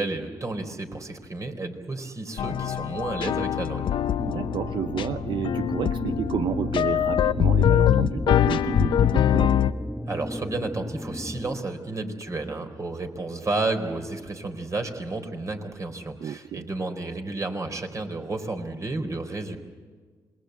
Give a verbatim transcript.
Et le temps laissé pour s'exprimer aide aussi ceux qui sont moins à l'aise avec la langue. D'accord, je vois. Et tu pourrais expliquer comment repérer rapidement les malentendus? Alors, sois bien attentif aux silences inhabituels, hein, aux réponses vagues ou aux expressions de visage qui montrent une incompréhension. Ok. Et demandez régulièrement à chacun de reformuler ou de résumer.